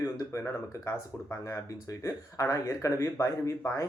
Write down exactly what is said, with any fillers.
வந்து இப்போ என்ன நமக்கு காசு கொடுப்பாங்க அப்படின்னு சொல்லிட்டு. ஆனால் ஏற்கனவே பைரவி பயங்கர